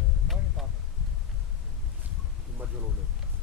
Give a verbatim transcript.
மஞ்சள் ரோடு